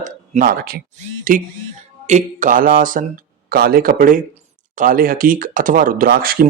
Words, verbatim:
ना रखें। ठीक, एक काला आसन, काले कपड़े, काले हकीक अथवा रुद्राक्ष की